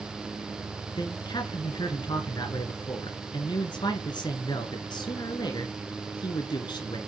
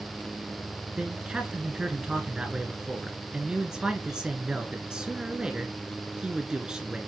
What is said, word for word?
The captain had heard him talking that way before, and knew in spite of his saying no that sooner or later he would do as she wished.